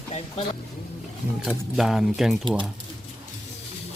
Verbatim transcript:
นี่ครับด่านแกงถั่ว